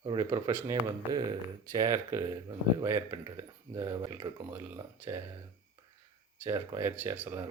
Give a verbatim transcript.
அவருடைய ப்ரொஃபஷனே வந்து சேருக்கு வந்து வயர் பண்ணுறது. இந்த வயர் இருக்கும் முதல்லாம் சே சேருக்கு வயர் சேர்ஸ் எல்லாம் இருக்கும்.